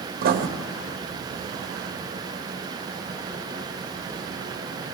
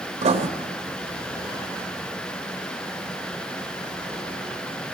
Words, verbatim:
(no speech)